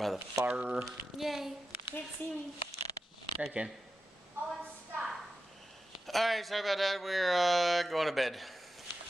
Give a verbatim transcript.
Motherfucker. Yay. Can't see me. I can. Oh, it's stuck. Alright, sorry about that. We're uh, going to bed.